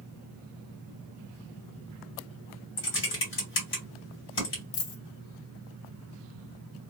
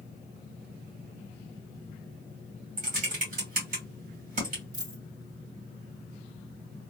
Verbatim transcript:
(no speech)